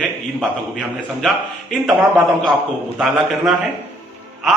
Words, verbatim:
इन बातों को भी हमने समझा। इन तमाम बातों का आपको मुताला करना है।